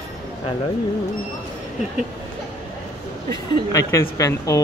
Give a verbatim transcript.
I love you. I can spend all